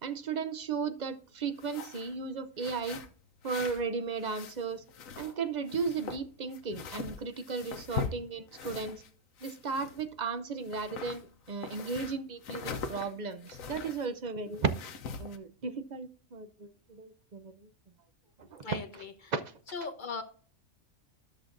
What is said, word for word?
And students showed that frequency use of A I for ready-made answers and can reduce the deep thinking and critical resorting in students. They start with answering rather than uh, engaging deeply with problems. That is also very uh, difficult for the students' generation. I agree. So, uh,